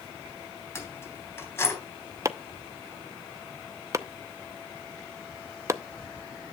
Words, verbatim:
(no speech)